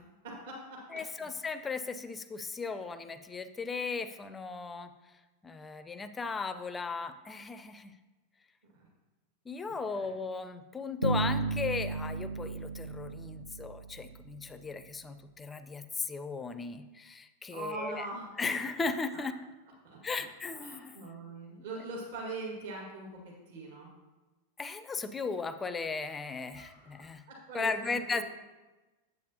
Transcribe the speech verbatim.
E son sempre le stesse discussioni, metti via il telefono, ehm, vieni a tavola. Io punto anche ah, io poi lo terrorizzo, cioè incomincio a dire che sono tutte radiazioni, che Oh no. Mamma mia. Lo lo spaventi anche un pochettino? Eh, non so più a quale eh, A quale quale argomenta senso